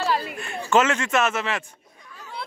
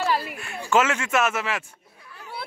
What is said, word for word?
कसले जित्छ आज म्याच?